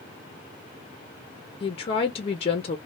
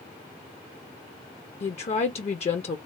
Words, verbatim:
He tried to be gentle,